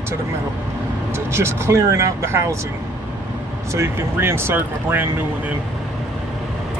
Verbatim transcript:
to the mount, to just clearing out the housing so you can reinsert a brand new one in.